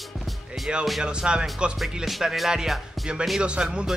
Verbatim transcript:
Hey yo, ya lo saben, Cospe Kill está en el área. Bienvenidos al mundo